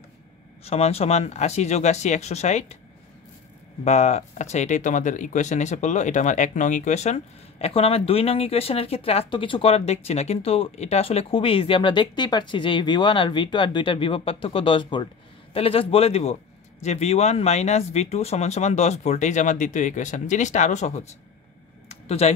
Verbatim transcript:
সমান সমান আশি যোগ আশি একশো ষাট বা আচ্ছা এটাই তো আমাদের ইকুয়েশন এসে পড়লো, এটা আমার এক নং ইকুয়েশন। এখন আমার দুই নং ইকুয়েশনের ক্ষেত্রে আর তো কিছু করার দেখছি না, কিন্তু এটা আসলে খুবই ইজি, আমরা দেখতেই পাচ্ছি যে এই ভি ওয়ান আর ভি টু আর দুইটার বিভব পার্থক্য দশ ভোল্ট। তাহলে জাস্ট বলে দিব যে V one minus V two সমান সমান দশ ভোল্ট, এই যে আমার দ্বিতীয় ইকুয়েশন। জিনিসটা আরও সহজ। তো যাই